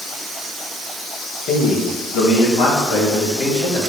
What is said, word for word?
Quindi lo vede qua, prende l'attenzione.